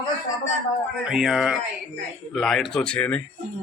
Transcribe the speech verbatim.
અહીંયા લાઇટ તો છે નહીં.